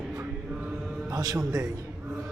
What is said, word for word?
ভাষণ দেয়।